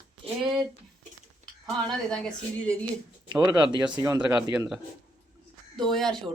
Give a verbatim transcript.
ਇਹ ਖਾਣਾ ਦੇ ਦਾਂਗੇ, ਅੱਸੀ ਦੀ ਦੇ ਦਈਏ। ਹੋਰ ਕਰ ਦਈਏ, ਅੱਸੀ ਅੰਦਰ ਕਰ ਦਈਏ ਅੰਦਰ। ਦੋ ਹਜ਼ਾਰ ਛੋੜ